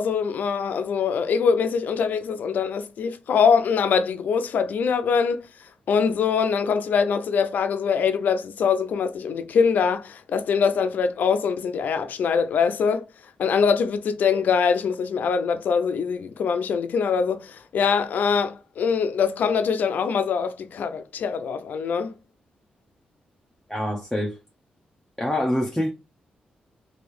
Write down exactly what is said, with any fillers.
so, äh, so äh, egomäßig unterwegs ist und dann ist die Frau hm, aber die Großverdienerin und so und dann kommt es vielleicht noch zu der Frage so, ey, du bleibst jetzt zu Hause und kümmerst dich um die Kinder, dass dem das dann vielleicht auch so ein bisschen die Eier abschneidet, weißt du? Ein anderer Typ wird sich denken, geil, ich muss nicht mehr arbeiten, bleib zu Hause, easy, kümmere mich um die Kinder oder so. Ja, äh, mh, das kommt natürlich dann auch mal so auf die Charaktere drauf an, ne? Ja, safe. Ja, also es klingt